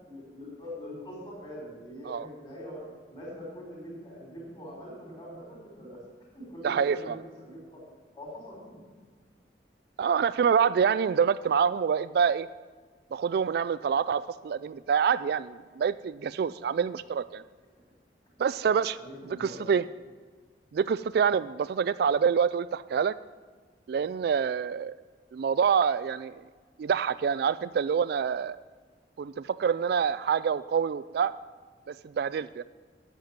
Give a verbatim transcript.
للق- للقصه فعلا، هي اه، كانت نهايه مناسبه لكل اللي انت قدمته وعملته من اول ما دخلت المدرسه. كل ده اللي حقيقي حصل فعلا. ليك سلبي فقط هو حصل فيك. اه، انا فيما بعد يعني اندمجت معاهم وبقيت بقى ايه، باخدهم ونعمل طلعات على الفصل القديم بتاعي عادي يعني، بقيت جاسوس عامل مشترك يعني. بس يا باشا، جميل دي جدا. قصتي. دي قصتي يعني ببساطه، جت على بالي الوقت قلت احكيها لك، لان آه، الموضوع يعني يضحك يعني. عارف انت اللي هو انا كنت مفكر ان انا حاجه وقوي وبتاع، بس اتبهدلت يعني.